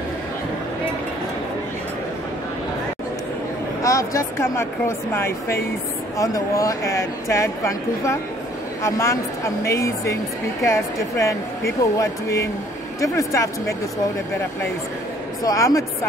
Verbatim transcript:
I've just come across my face on the wall at TED Vancouver amongst amazing speakers, different people who are doing different stuff to make this world a better place. So I'm excited.